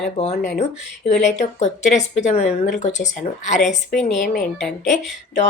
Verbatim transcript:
చాలా బాగున్నాను. ఇవాళైతే ఒక కొత్త రెసిపీతో మేము ముందుకు వచ్చేసాను. ఆ రెసిపీ నేమ్ ఏంటంటే